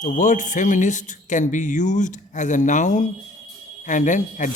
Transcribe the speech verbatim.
The word feminist can be used as a noun and an adjective.